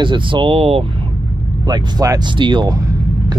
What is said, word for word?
It's all like flat steel.